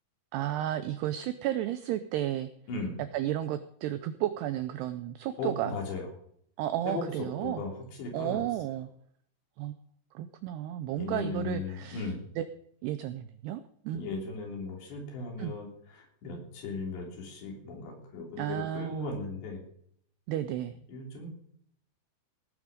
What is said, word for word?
아 이거 실패를 했을 때 음. 약간 이런 것들을 극복하는 그런 어 속도가 맞아요. 어어 회복 그래요? 속도가 확실히 빨라졌어요. 어. 아 그렇구나. 뭔가 이거를 예전에는 음. 네 예전에는요? 음. 예전에는 뭐 음. 실패하면 며칠 몇 주씩 뭔가 그 문제를 끌고 아. 갔는데 네네. 요즘